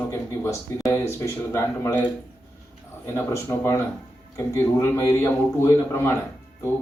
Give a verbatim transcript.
કેમ કે વસ્તીને સ્પેશિયલ ગ્રાન્ટ મળે એના પ્રશ્નો પણ, કેમ કે રૂરલમાં એરિયા મોટું હોય એના પ્રમાણે